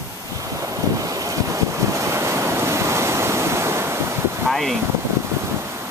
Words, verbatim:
Hiding.